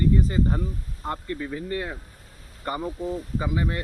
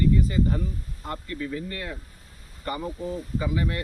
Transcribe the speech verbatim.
तरीके से धन आपके विभिन्न कामों को करने में